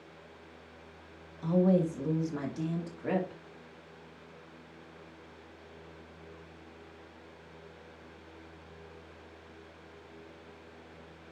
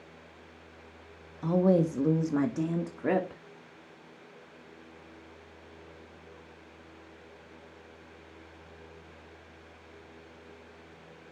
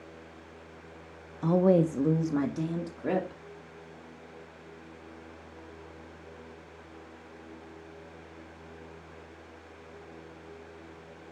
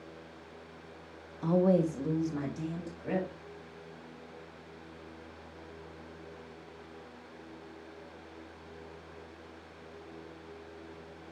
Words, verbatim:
always lose my damned grip.